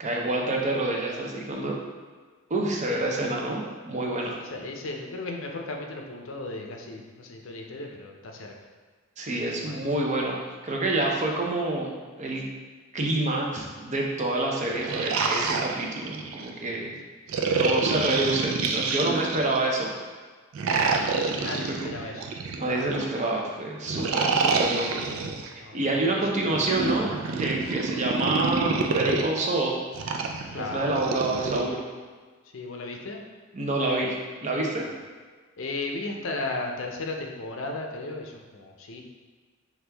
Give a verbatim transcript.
Cae Walter de rodillas así cuando... Uf, se ve la escena, ¿no? Muy buena. Sí, ese creo que es el mejor capítulo puntuado de casi, no sé si toda la historia, pero está cerca. Sí, es muy bueno. Creo que ya fue como el clímax de toda la serie, fue ese capítulo. Como que todo se reduce. Yo no me esperaba eso. Nadie se esperaba eso. Nadie se lo esperaba. Fue súper, súper loco. Y hay una continuación, ¿no? Que, que se llama Better Call Saul. Es la del abogado de Saúl. Sí, ¿vos la viste? No la vi. ¿La viste? Eh, vi hasta la tercera temporada, creo, eso como sí.